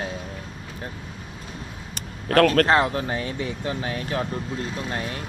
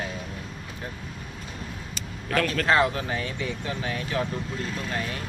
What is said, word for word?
ไม่ต้องข้าวตัวไหนเบรกตัวไหนจอดดูดบุหรี่ตรงไหน